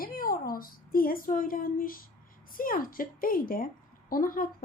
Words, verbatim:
demiyoruz diye söylenmiş. Siyahçık Bey de ona hak